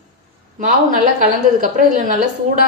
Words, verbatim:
மாவு நல்லா கலந்ததுக்கு அப்புறம் இதுல நல்லா சூடா